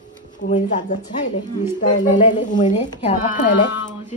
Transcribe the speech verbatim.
गुमैनो जात जात हायले जिस्ता लेले गुमैने ह्या खानायले